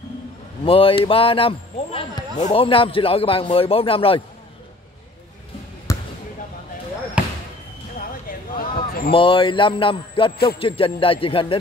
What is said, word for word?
mười ba năm. mười bốn năm, xin lỗi các bạn, mười bốn năm rồi. mười lăm năm kết thúc chương trình đài truyền hình đến